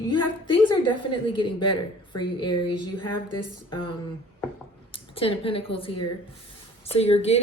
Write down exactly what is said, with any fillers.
You have, things are definitely getting better for you, Aries. You have this um, Ten of Pentacles here. So you're getting